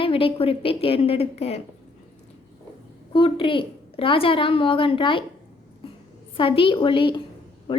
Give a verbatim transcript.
விடைக்குறிப்பை தேர்ந்தெடுக்க. கூற்று ராஜாராம் மோகன் ராய் சதி ஒளி